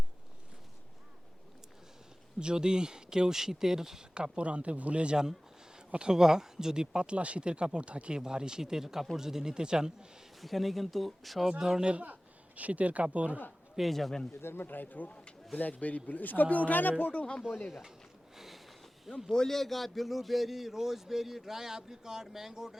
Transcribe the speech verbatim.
যদি কেউ শীতের কাপড় আনতে ভুলে যান অথবা যদি পাতলা শীতের কাপড় থাকে, ভারী শীতের কাপড় যদি নিতে চান, এখানে কিন্তু সব ধরনের শীতের কাপড় পেয়ে যাবেন। ब्लैकबेरी ब्लू इसको भी उठाना फोटो हम बोलेगा हम बोलेगा ब्लूबेरी रोजबेरी ड्राई एप्रिकॉट मैंगो